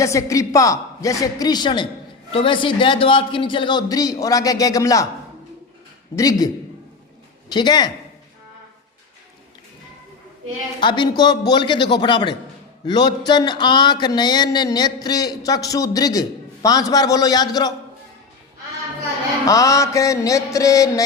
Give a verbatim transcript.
जैसे कृपा, जैसे कृष्ण, तो वैसे ही दैदवात के नीचे लगाओ द्रि और आगे गए गमला दृग। ठीक है, अब इनको बोल के देखो फटाफट। लोचन, आंख, नयन, नेत्र, चक्षु, दृग। पांच बार बोलो, याद करो। आंख, नेत्र,